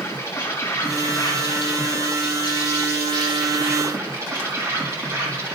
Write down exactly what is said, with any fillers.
(no speech)